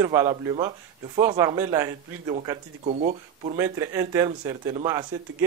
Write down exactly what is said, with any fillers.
valablement les forces armées de la République démocratique du Congo pour mettre un terme certainement à cette guerre.